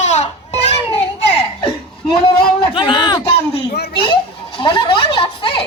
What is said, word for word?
মনে রং লাগছে কান্দি কি মনে রং লাগছে